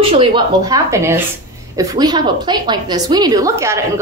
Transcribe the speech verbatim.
Usually what will happen is, if we have a plate like this, we need to look at it and go,